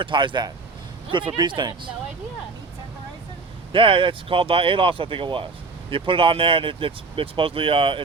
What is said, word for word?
advertise that. It's good oh for bee stings. I had no idea. Yeah, it's called uh, A D O S, I think it was. You put it on there, and it, it's it's supposedly uh,